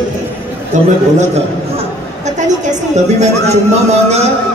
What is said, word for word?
तुमने बोला था, पता नहीं कैसे, तभी मैंने चुम्मा मांगा।